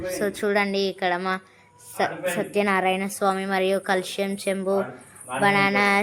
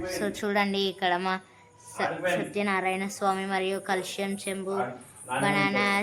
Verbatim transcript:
so చూడండి ఇక్కడ మా సత్యనారాయణ స్వామి మరియు కల్షియం చెంబు బనానా